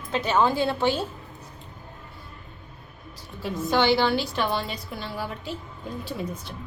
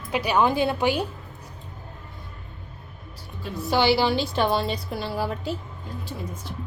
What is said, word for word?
పెట్టి ఆన్ చేయన పోయి. సో ఇదండి స్టవ్ ఆన్ చేసుకున్నాం కాబట్టి కొంచెం ఇది ఇష్టం